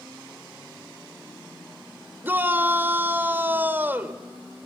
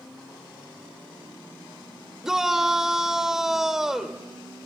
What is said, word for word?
Gol!